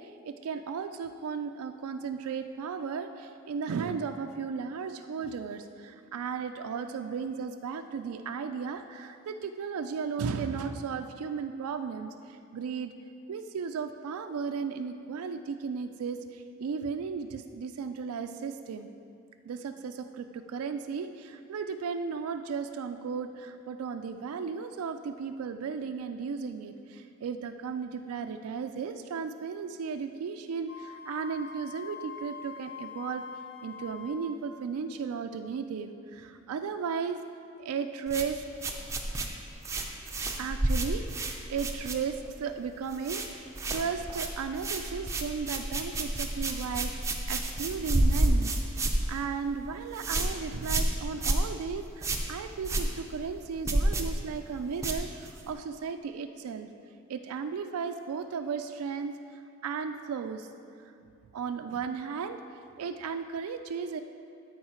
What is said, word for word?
It can also con- uh, concentrate power in the hands of a few large holders. And it also brings us back to the idea that technology alone cannot solve human problems. Greed, misuse of power, and inequality can exist even in a decentralized system. The success of cryptocurrency will depend not just on code but on the values of the people building and using it. If the community prioritizes transparency, education, and inclusivity, crypto can evolve into a meaningful financial alternative. Otherwise, it risks actually it risks becoming just another system that benefits a few while excluding many. And while I reflect on all this, I feel cryptocurrency is almost like a mirror of society itself. It amplifies both our strengths and flaws. On one hand, it encourages